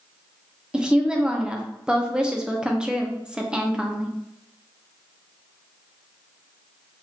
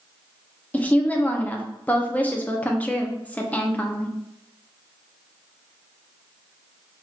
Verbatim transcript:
"If you live long enough, both wishes will come true," said Anne calmly.